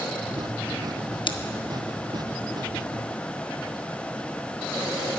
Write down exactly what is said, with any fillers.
(no speech)